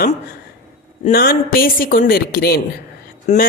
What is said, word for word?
நான் பேசிக்கொண்டிருக்கிறேன்.